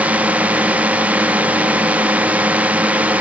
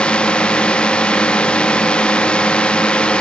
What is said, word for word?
(no speech)